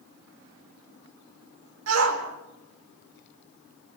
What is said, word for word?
(no speech)